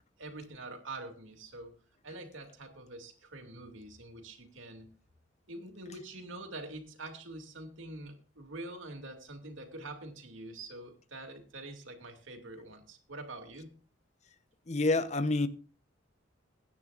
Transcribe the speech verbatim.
everything out of, out of me. So I like that type of a scary movies in which you can, in, in which you know that it's actually something real and that's something that could happen to you. So that that is like my favorite ones. What about you? Yeah, I mean,